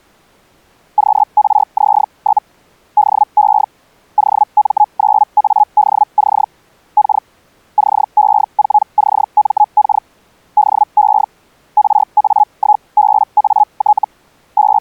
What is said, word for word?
(no speech)